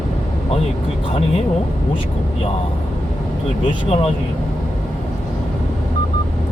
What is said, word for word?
아니 그게 가능해요? 오십 분? 야 도대체 몇 시간 하지?